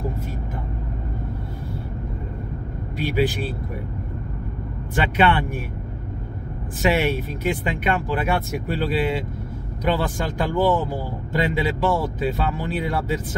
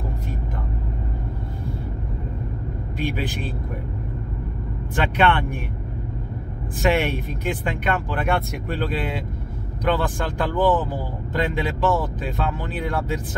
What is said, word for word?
sconfitta, Pipe cinque, Zaccagni sei, finché sta in campo ragazzi è quello che prova a saltare l'uomo, prende le botte, fa ammonire l'avversario.